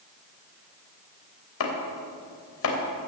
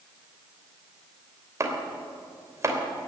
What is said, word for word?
(no speech)